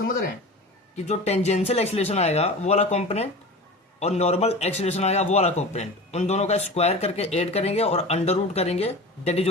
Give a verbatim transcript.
समझ रहे हैं कि जो टेंजेंशियल एक्सीलरेशन आएगा वो वाला कंपोनेंट और नॉर्मल एक्सीलरेशन आएगा वो वाला कंपोनेंट, उन दोनों का स्क्वायर करके ऐड करेंगे और अंडर रूट करेंगे, दैट इज